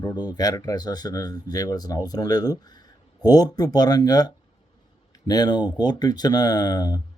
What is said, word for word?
ఇప్పుడు character association చేయవలసిన అవసరం లేదు. కోర్టు పరంగా నేను కోర్టు ఇచ్చిన